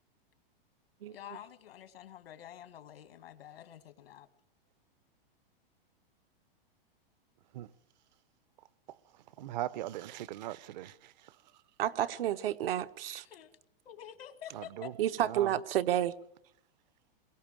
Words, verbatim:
Yeah, I don't think you understand how ready I am to lay in my bed and take a nap. I'm happy I didn't take a nap today. I thought you didn't take naps. I do. You talking nah. about today.